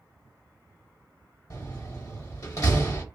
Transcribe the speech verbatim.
(no speech)